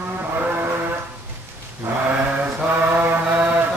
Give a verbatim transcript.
मैं